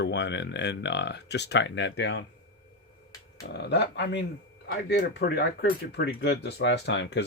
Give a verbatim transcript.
one and, and uh, just tighten that down. Uh, that I mean, I did it pretty, I cribbed it pretty good this last time because